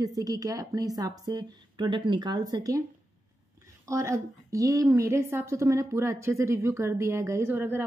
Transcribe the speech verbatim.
जिससे कि क्या अपने हिसाब से प्रोडक्ट निकाल सकें। और अब ये मेरे हिसाब से तो मैंने पूरा अच्छे से रिव्यू कर दिया है गाइज़। और अगर